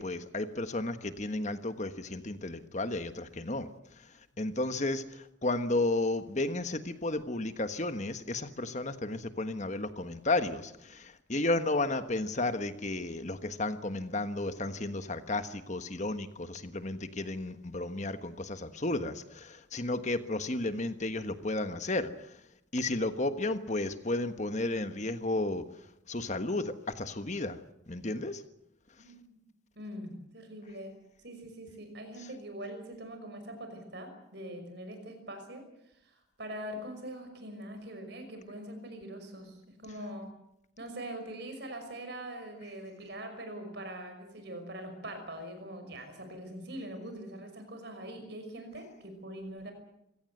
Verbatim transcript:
pues hay personas que tienen alto coeficiente intelectual y hay otras que no. Entonces, cuando ven ese tipo de publicaciones, esas personas también se ponen a ver los comentarios. Y ellos no van a pensar de que los que están comentando están siendo sarcásticos, irónicos o simplemente quieren bromear con cosas absurdas, sino que posiblemente ellos lo puedan hacer. Y si lo copian, pues pueden poner en riesgo su salud, hasta su vida, ¿me entiendes? Mm, terrible. Sí, sí, sí, sí. Hay gente que igual se toma como esa potestad de tener este espacio para dar consejos que nada que ver, que pueden ser peligrosos. Es como, no sé, utiliza la cera de, de depilar, pero para, qué sé yo, para los párpados. Y es como, ya, esa piel es sensible, no puedo utilizar esas cosas ahí. Y hay gente que por ignorar